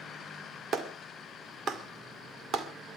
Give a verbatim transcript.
(no speech)